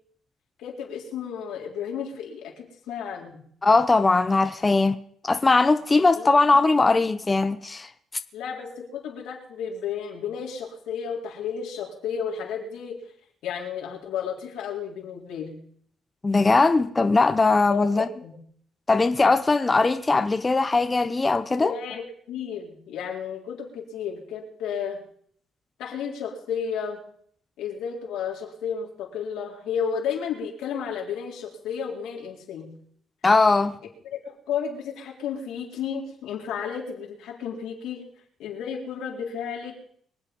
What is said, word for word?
كاتب اسمه ابراهيم الفقي، اكيد تسمعي عنه. اه طبعا عارفاه، اسمع عنه كتير بس طبعا عمري ما قريت يعني. لا بس الكتب بتاعت ب- ب- بناء الشخصيه وتحليل الشخصيه والحاجات دي يعني هتبقى لطيفه قوي بالنسبه لي. بجد؟ طب لا ده اه والله. جدا. طب انتي اصلا قريتي قبل كده حاجة ليه او كده؟ يا كتير يعني كتب كتير كانت تحليل شخصيه، ازاي تبقى شخصيه مستقله. هي هو دايما بيتكلم على بناء الشخصيه وبناء الانسان، اه. ازاي افكارك بتتحكم فيكي، انفعالاتك بتتحكم فيكي، ازاي يكون رد فعلك.